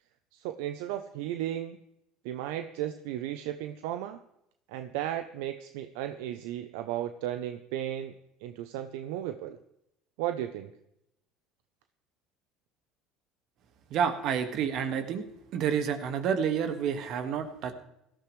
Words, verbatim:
So instead of healing, we might just be reshaping trauma, and that makes me uneasy about turning pain into something movable. What do you think? Yeah, I agree. And I think there is another layer we have not touched